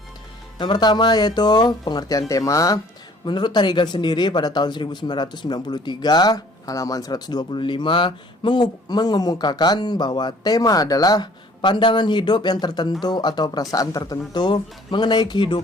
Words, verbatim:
Yang pertama yaitu pengertian tema. Menurut Tarigan sendiri pada tahun seribu sembilan ratus sembilan puluh tiga, halaman seratus dua puluh lima, mengemukakan bahwa tema adalah pandangan hidup yang tertentu atau perasaan tertentu mengenai kehidupan